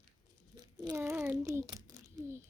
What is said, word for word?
Geldik.